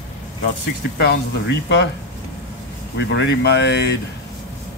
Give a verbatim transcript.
about sixty pounds of the Reaper. We've already made